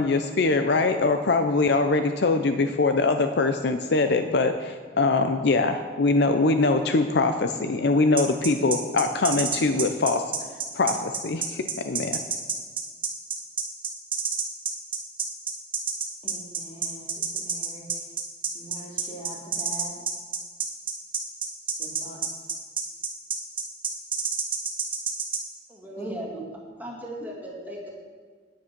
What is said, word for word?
your spirit, right? Or probably already told you before the other person said it. But um, yeah, we know we know true prophecy, and we know the people are coming to with false prophecy. Amen. Really have no. I just have been thinking.